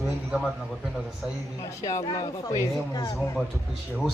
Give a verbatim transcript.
wengi kama tunavyopenda sasa hivi. Mashaallah, kwa kweli. Mwenyezi Mungu atupishe.